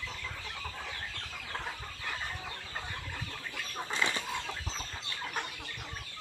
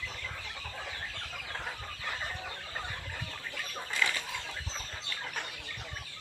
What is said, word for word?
(no speech)